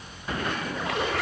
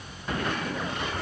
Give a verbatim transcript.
(no speech)